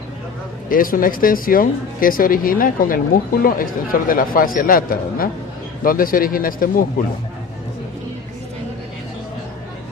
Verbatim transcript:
es una extensión que se origina con el músculo extensor de la fascia lata, ¿verdad? ¿Dónde se origina este músculo?